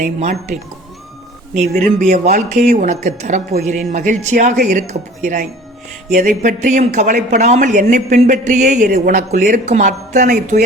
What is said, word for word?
மாற்றிக்கொள். நீ விரும்பிய வாழ்க்கையை உனக்கு தரப்போகிறேன். மகிழ்ச்சியாக இருக்கப் போகிறாய். எதை பற்றியும் கவலைப்படாமல் என்னை பின்பற்றியே இரு. உனக்குள் இருக்கும் அத்தனை துயர்